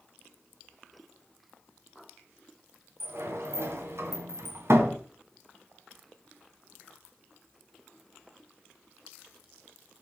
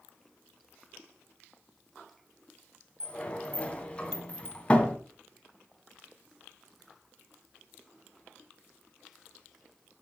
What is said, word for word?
(no speech)